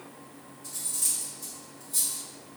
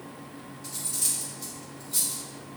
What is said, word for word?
(no speech)